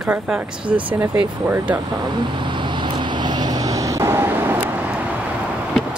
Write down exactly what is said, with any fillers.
Carfax, visit Santa Fe Ford dot com.